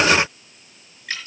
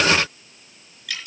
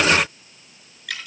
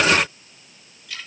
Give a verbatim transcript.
(no speech)